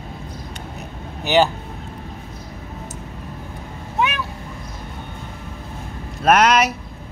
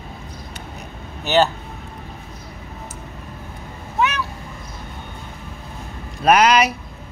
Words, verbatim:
Here. Wow. Lie.